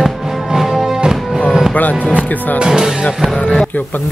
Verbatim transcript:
और बड़ा जोश के साथ लहंगा पहना रहे हैं कि वो